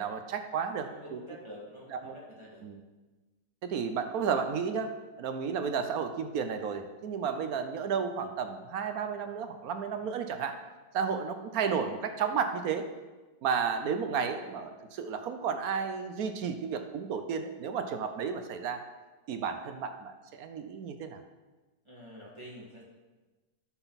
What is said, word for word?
nào mà trách quá được, thì cái đâu. Ừm. Thế thì bạn có bao giờ bạn nghĩ nhá, đồng ý là bây giờ xã hội kim tiền này rồi, thế nhưng mà bây giờ nhỡ đâu khoảng tầm hai ba mươi năm nữa hoặc năm mươi năm nữa đi chẳng hạn, xã hội nó cũng thay đổi một cách chóng mặt như thế, mà đến một ngày ấy mà thực sự là không còn ai duy trì cái việc cúng tổ tiên ấy, nếu mà trường hợp đấy mà xảy ra thì bản thân bạn, bạn sẽ nghĩ như thế nào? Ờ, đầu tiên mình sẽ